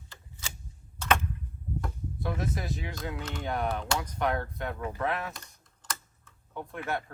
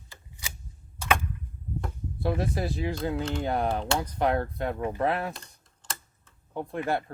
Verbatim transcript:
So this is using the uh, once fired Federal brass. Hopefully that